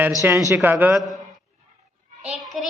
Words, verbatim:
चारशे ऐंशी कागद,